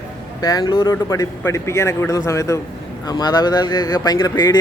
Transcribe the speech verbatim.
ബാംഗ്ലൂരോട്ട് പഠി പഠിപ്പിക്കാനൊക്കെ വിടുന്ന സമയത്ത് മാതാപിതാക്കൾക്കൊക്കെ ഭയങ്കര പേടി